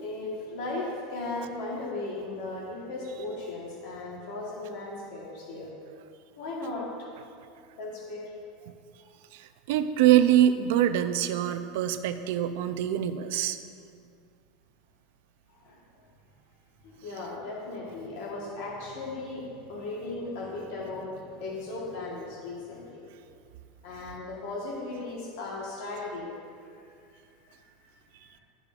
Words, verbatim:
If life can find a way in the deepest oceans and frozen landscapes here, why not elsewhere? It really burdens your perspective on the universe. Yeah, definitely. I was actually reading a bit about exoplanets recently, and the possibilities are staggering.